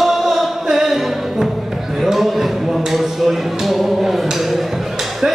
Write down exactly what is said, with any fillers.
tengo, pero de tu amor soy pobre.